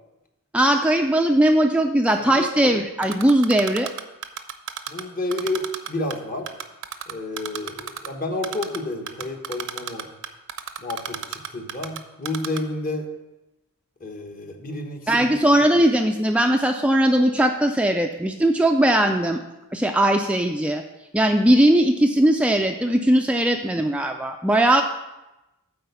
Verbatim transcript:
Aa, kayıp balık Nemo çok güzel. Taş devri, ay buz devri. Buz devri biraz var. Ee, yani ben ortaokuldaydım. Kayıp balık Nemo muhabbeti çıktığında. Buz devrinde e, birinin ikisi... Belki sonradan izlemişsindir. Ben mesela sonradan uçakta seyretmiştim. Çok beğendim. Şey Ice Age'i. Yani birini ikisini seyrettim. Üçünü seyretmedim galiba. Bayağı